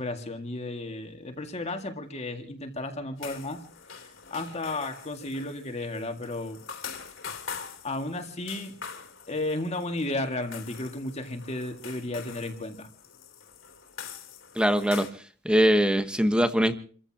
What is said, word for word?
operación y de, de perseverancia, porque es intentar hasta no poder más, hasta conseguir lo que querés, ¿verdad? Pero aún así eh, es una buena idea realmente y creo que mucha gente debería tener en cuenta. Claro, claro. Eh, sin duda fue una